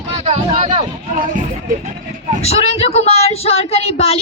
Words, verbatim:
সুরেন্দ্র কুমার সরকারি বালি